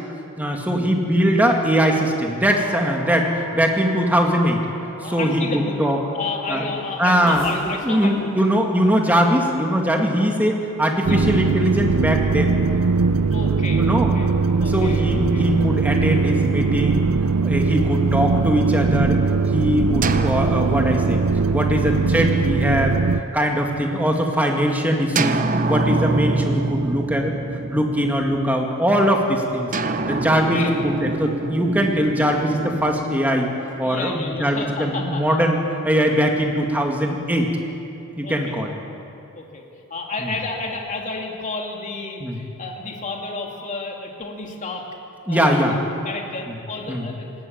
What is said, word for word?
Uh, so he built a A I system. That's uh, that back in two thousand eight. So he could talk. Uh, uh, you know, you know Jarvis. You know Jarvis. He is a artificial intelligence back then. Okay. You know, so he he could attend his meeting. Uh, he could talk to each other. He would uh, uh, what I say. What is the threat we have, kind of thing. Also financial issues. What is the main issue we could look at, look in or look out. All of these things. The Jarvis put that. So you can tell Jarvis is the first A I, or Jarvis is the modern A I back in two thousand eight. You can call it. Okay. Uh, and, and, and as I recall, the Hmm. uh, the father of uh, Tony Stark, Yeah, uh, yeah. character, was, Hmm. uh,